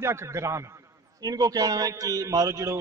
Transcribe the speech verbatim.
Grain. इनको कहना है कि मारो जड़ो